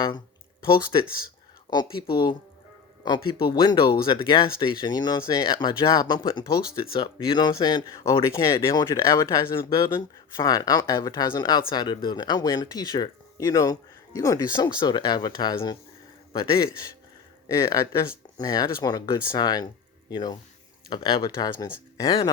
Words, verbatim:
uh, post-its on people on people windows at the gas station. You know what I'm saying? At my job, I'm putting post-its up. You know what I'm saying? Oh, they can't. They don't want you to advertise in the building. Fine, I'm advertising outside of the building. I'm wearing a T-shirt. You know, you're gonna do some sort of advertising, but they, yeah, I just man, I just want a good sign, you know, of advertisements. And